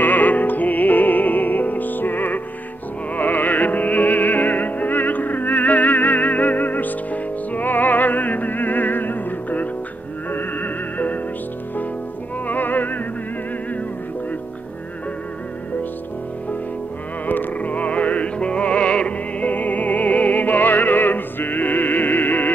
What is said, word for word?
Erreichbar nur meinem Sinn.